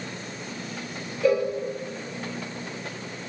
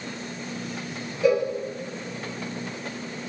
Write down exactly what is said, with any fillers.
(no speech)